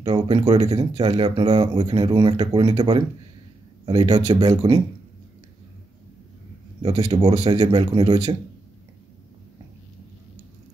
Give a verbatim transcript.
এটা ওপেন করে রেখেছেন, চাইলে আপনারা ওইখানে রুম একটা করে নিতে পারেন। আর এটা হচ্ছে ব্যালকনি, যথেষ্ট বড় সাইজের ব্যালকনি রয়েছে।